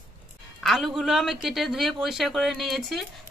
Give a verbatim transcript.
আলুগুলো আমি কেটে ধুয়ে পরিষ্কার করে নিয়েছি।